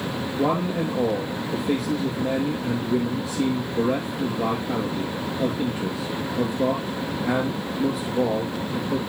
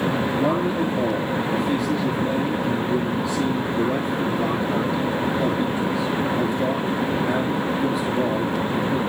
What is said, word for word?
One and all, the faces of men and women seemed bereft of vitality, of interest, of thought, and, most of all, of